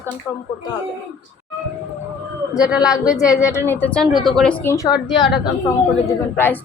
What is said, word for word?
Confirm করতে হবে। যেটা লাগবে যে যেটা নিতে চান দ্রুত করে স্ক্রিনশট দিয়ে অর্ডার কনফার্ম করে দিবেন। প্রাইস